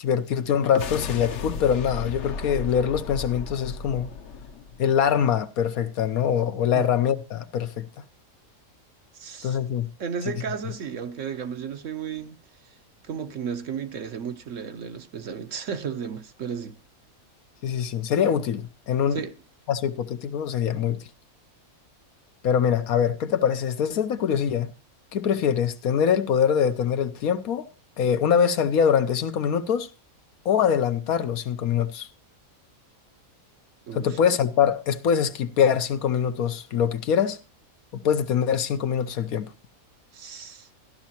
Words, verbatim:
divertirte un rato sería cool, pero no, yo creo que leer los pensamientos es como el arma perfecta, ¿no? O, o la herramienta perfecta. Entonces, En sí, ese sí, caso sí. sí, aunque digamos yo no soy muy, como que no es que me interese mucho leerle los pensamientos a los demás, pero sí, Sí, sí, sí, sería útil. En un sí, caso hipotético sería muy útil. Pero mira, a ver, ¿qué te parece? Esta esta es de curiosilla. ¿Qué prefieres? ¿Tener el poder de detener el tiempo eh, una vez al día durante cinco minutos o adelantar los cinco minutos? O sea, te uff, puedes saltar, es, puedes esquipear cinco minutos lo que quieras o puedes detener cinco minutos el tiempo.